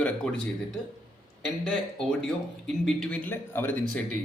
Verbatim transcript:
Record ചെയ്തിട്ട് എൻ്റെ audio in ബിറ്റ്വീനിൽ അവരത് ഇൻസേർട്ട് ചെയ്യും.